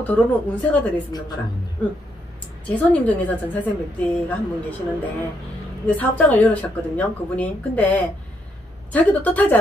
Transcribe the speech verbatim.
들어오는 운세가 들어있는 거라. 응. 제 손님 중에서 정사생 백디가 한 분 계시는데 이제 사업장을 열으셨거든요, 그분이. 근데 자기도 뜻하지